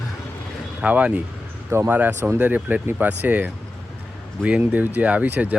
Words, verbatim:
ખાવાની, તો અમારા સૌંદર્ય ફ્લેટની પાસે ભુયંગ દેવ જે આવી છે